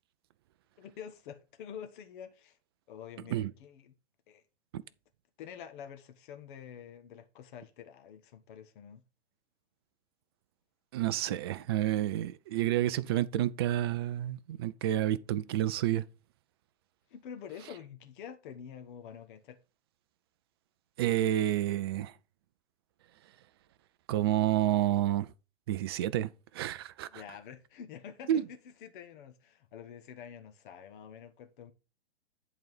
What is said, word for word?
Exacto, ¿cómo se llama? Oye, me, que, eh, tiene la, la percepción de, de las cosas alteradas, Dixon, parece, ¿no? No sé, eh, yo creo que simplemente nunca, nunca he visto un kilo en su vida. Y pero por eso, porque ¿qué qué edad tenía como para no cachar? Eh, como diecisiete. Ya, pero ya, a los diecisiete años no, a los diecisiete años no sabe más o menos cuánto.